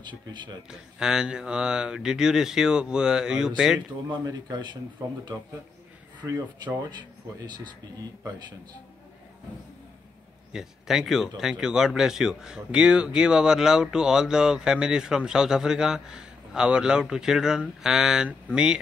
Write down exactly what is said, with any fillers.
Much appreciate that. And uh, did you receive, uh, you I paid? I all my medication from the doctor, free of charge for S S P E patients. Yes, thank you, thank you, thank you. God bless you. God give, bless you. Give our love to all the families from South Africa, our love to children and me.